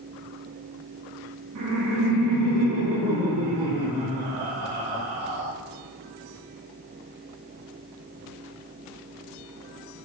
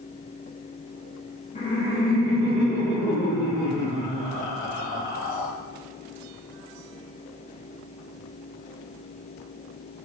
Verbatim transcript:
(no speech)